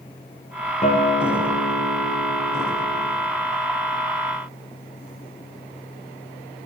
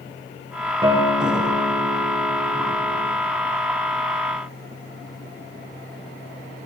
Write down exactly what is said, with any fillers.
(no speech)